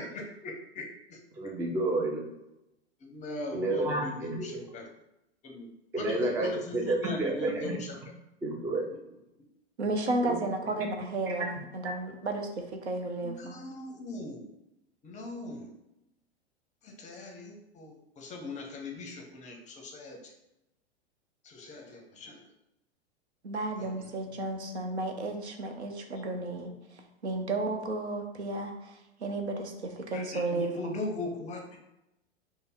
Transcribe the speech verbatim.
Muy bigorna. No, Inaweza wewe ni mzusha bwana. Kwani inaweza kwani kaleta fujo gani? bibi Wewe ni mzusha bwana. akayemtoa. Mishangazi inakuwaga na hela and I'm- bado sijafika hiyo level. No. No. Wewe tayari upo kwa sababu unakaribishwa kwenye society. Society ya mashanga. Bado Mm. mzee Johnson, my age, my age bado ni ni ndogo pia, yani bado sijafika hizo level. Udogo uko wapi?